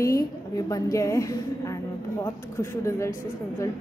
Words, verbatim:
अभी बन गया है एंड बहुत खुश हूँ रिजल्ट से। रिजल्ट